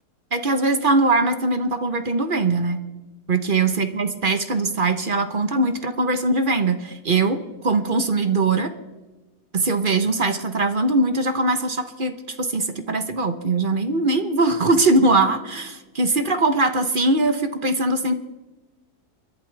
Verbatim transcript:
É que às vezes está no ar, mas também não está convertendo venda, né? Porque eu sei que a estética do site ela conta muito para conversão de venda. Eu, como consumidora, se eu vejo um site que tá travando muito, eu já começo a achar que, tipo assim, isso aqui parece golpe. Eu já nem, nem vou continuar. Que se para comprar tá assim, eu fico pensando assim.